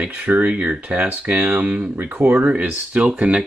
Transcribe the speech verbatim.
Make sure your Tascam recorder is still connected